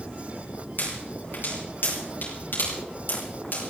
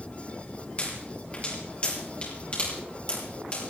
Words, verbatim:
(no speech)